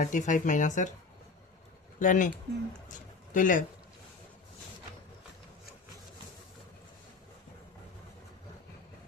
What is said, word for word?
thirty five মাইনাসের Lenny তুই লে